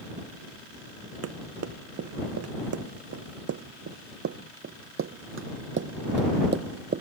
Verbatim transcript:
(no speech)